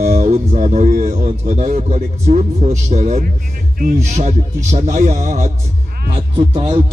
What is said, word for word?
Unsere neue, unsere neue Kollektion vorstellen. Die, Scha die Shania hat, hat total